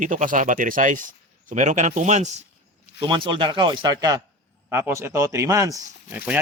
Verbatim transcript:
dito ka sa battery size. So meron ka ng two months. two months old na kakao, start ka. Tapos ito three months. Kunyari